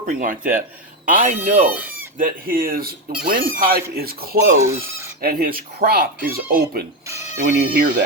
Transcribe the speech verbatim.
like that. I know that his windpipe is closed and his crop is open. And when you hear that,